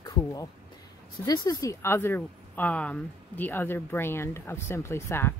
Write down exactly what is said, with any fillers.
cool. So this is the other um, the other brand of Simply Sock.